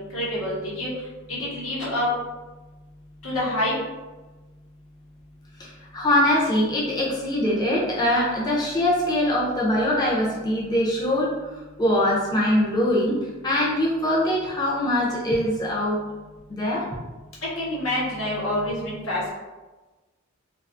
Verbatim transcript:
credible? Did you did it live up to the hype? Honestly, it exceeded it. Uh, the sheer scale of the biodiversity they showed was mind blowing, and you forget how much is out there. I can imagine. I've always been fascinated